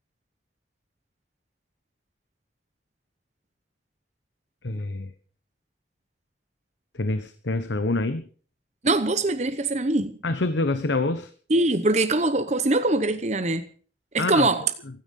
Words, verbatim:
Eh, ¿tenés, tenés alguna ahí? No, vos me tenés que hacer a mí. Ah, yo te tengo que hacer a vos. Sí, porque como, como, si no, ¿cómo querés que gane? Es Ah, como,